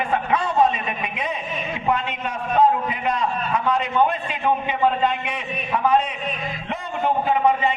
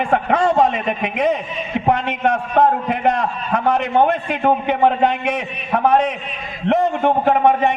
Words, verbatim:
ऐसा गांव वाले देखेंगे कि पानी का स्तर उठेगा, हमारे मवेशी डूब के मर जाएंगे, हमारे लोग डूब कर मर जाएंगे।